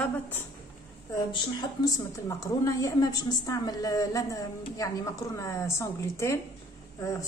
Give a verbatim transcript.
باش نحط نسمة المقرونة، يا اما باش نستعمل لنا يعني مقرونة سون غلوتين